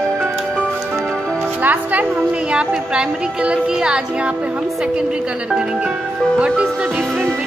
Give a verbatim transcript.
Last time हमने यहाँ पे प्राइमरी कलर किया, आज यहाँ पे हम सेकेंडरी कलर करेंगे। What is the difference